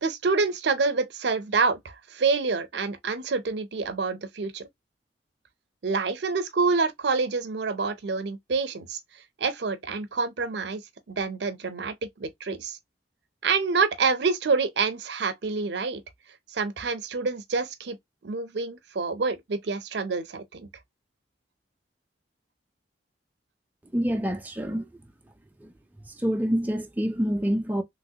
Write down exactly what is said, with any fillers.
The students struggle with self doubt, failure, and uncertainty about the future. Life in the school or college is more about learning patience, effort, and compromise than the dramatic victories. And not every story ends happily, right? Sometimes students just keep moving forward with their struggles, I think. Yeah, that's true. Students just keep moving forward.